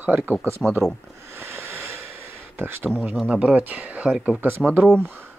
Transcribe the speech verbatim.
Харьков космодром. Так что можно набрать Харьков космодром.